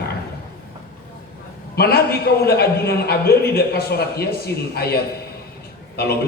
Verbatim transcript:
Manabi kaula ajunan abeli dek surat Yasin ayat kalau